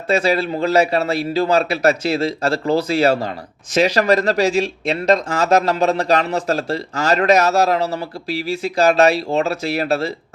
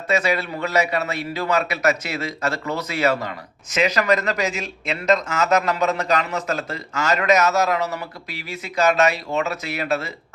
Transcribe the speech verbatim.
മറ്റേ സൈഡിൽ മുകളിലായി കാണുന്ന ഇൻഡു മാർക്കിൽ ടച്ച് ചെയ്ത് അത് ക്ലോസ് ചെയ്യാവുന്നതാണ്. ശേഷം വരുന്ന പേജിൽ എൻ്റർ ആധാർ നമ്പർ എന്ന് കാണുന്ന സ്ഥലത്ത് ആരുടെ ആധാറാണോ നമുക്ക് പി വി സി കാർഡായി ഓർഡർ ചെയ്യേണ്ടത്